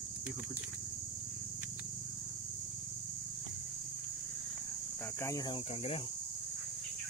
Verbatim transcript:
Hijo pucha. Tacaño es un cangrejo.